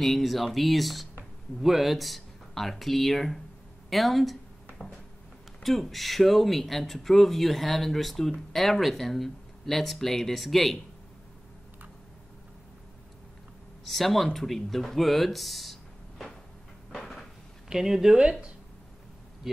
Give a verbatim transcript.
meanings of these words are clear, and to show me and to prove you have understood everything, let's play this game. Someone to read the words. Can you do it?